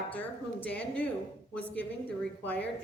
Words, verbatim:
doctor, whom Dan knew was giving the required